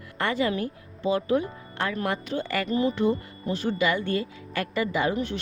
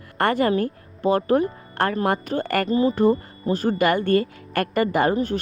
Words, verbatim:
আজ আমি পটল আর মাত্র এক মুঠো মসুর ডাল দিয়ে একটা দারুণ